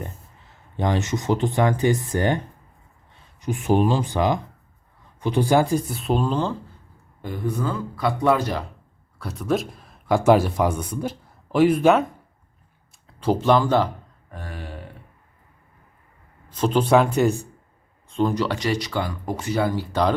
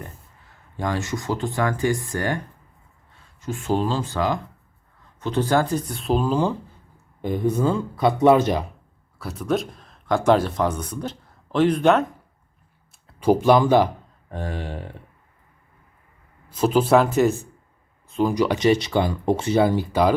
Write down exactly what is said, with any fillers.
Yani şu fotosentezse, şu solunumsa, fotosentezde solunumun e, hızının katlarca katıdır. Katlarca fazlasıdır. O yüzden toplamda e, fotosentez sonucu açığa çıkan oksijen miktarı